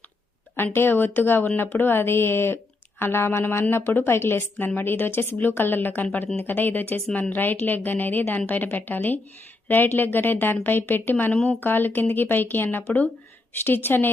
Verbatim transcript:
అంటే ఒత్తుగా ఉన్నప్పుడు అది అలా మనం అన్నప్పుడు పైకి లేస్తుంది అనమాట. ఇది వచ్చేసి బ్లూ కలర్లో కనపడుతుంది కదా, ఇది వచ్చేసి మన రైట్ లెగ్ అనేది దానిపైన పెట్టాలి. రైట్ లెగ్ అనేది దానిపై పెట్టి మనము కాలు కిందకి పైకి అన్నప్పుడు స్టిచ్ అనేది